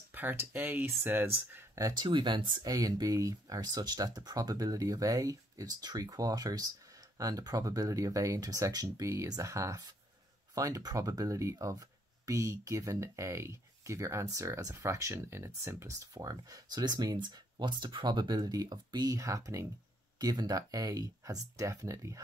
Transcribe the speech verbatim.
Part A says uh, two events A and B are such that the probability of A is three quarters and the probability of A intersection B is a half. Find the probability of B given A. Give your answer as a fraction in its simplest form. So this means what's the probability of B happening given that A has definitely happened.